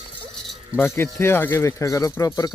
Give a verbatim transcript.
ਬਾਕੀ ਇੱਥੇ ਆ ਕੇ ਵੇਖਿਆ ਕਰੋ ਪ੍ਰੋਪਰ